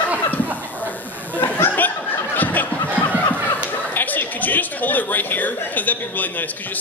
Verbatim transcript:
Actually, could you just hold it right here? Because that'd be really nice. Could you just